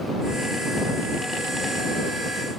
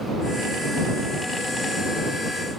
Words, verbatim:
(no speech)